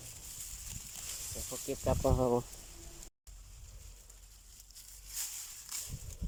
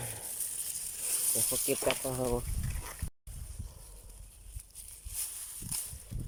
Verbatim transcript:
เดี๋ยวเขาเก็บกลับมาเอา